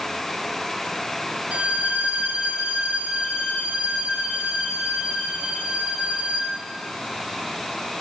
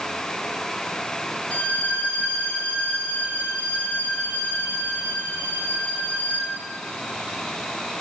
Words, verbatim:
(no speech)